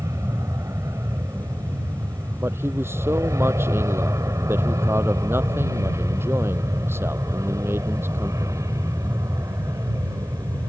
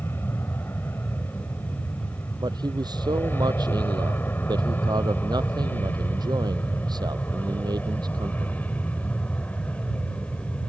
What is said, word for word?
But he was so much in love that he thought of nothing but enjoying himself in the maiden's company.